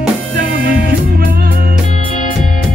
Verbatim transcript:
(no speech)